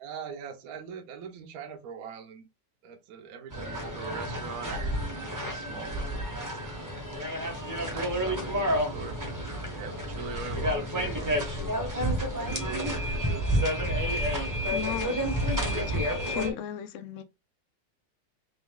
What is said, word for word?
Ah, yes. I lived I lived in China for a while, and that's it. Every time you go to a restaurant or a small We're gonna have to get up real early tomorrow. Yeah, we got a plane to catch. seven A M Nitrogen oil is a